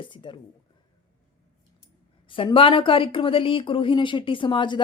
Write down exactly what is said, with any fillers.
ಸನ್ಮಾನ ಕಾರ್ಯಕ್ರಮದಲ್ಲಿ ಕುರುಹಿನ ಶೆಟ್ಟಿ ಸಮಾಜದ